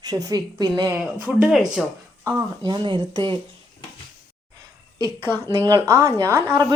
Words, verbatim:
ഷെഫീഖ് പിന്നെ ഫുഡ് കഴിച്ചോ? ആ ഞാൻ നേരത്തെ. ഇക്ക നിങ്ങൾ? ആ ഞാൻ അറബി